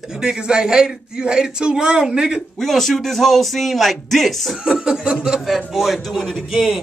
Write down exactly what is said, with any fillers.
You niggas ain't hated. You hated too long, nigga. We gonna shoot this whole scene like this. Fat boy doing it again.